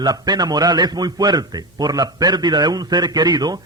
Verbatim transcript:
La pena moral es muy fuerte por la pérdida de un ser querido